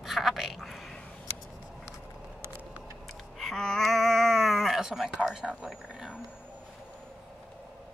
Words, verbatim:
Poppy. That's what my car sounds like right now.